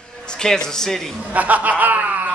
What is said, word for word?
It's Kansas City.